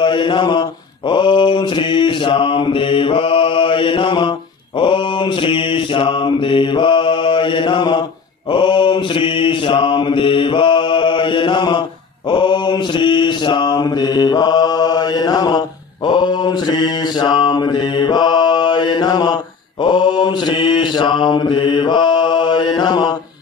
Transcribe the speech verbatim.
नमः। ओम श्री श्याम देवाय नमः। ओम श्री श्याम देवाय नमः। ओम श्री श्याम देवाय नमः। ओम श्री श्याम देवाय नमः। ओम श्री श्याम देवाय नमः। ओम श्री श्याम देवाय नमः।